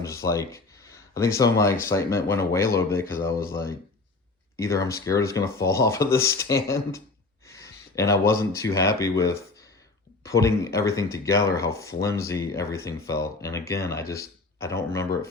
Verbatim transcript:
I'm just like, I think some of my excitement went away a little bit because I was like, either I'm scared it's going to fall off of this stand, and I wasn't too happy with putting everything together, how flimsy everything felt. And again, I just, I don't remember it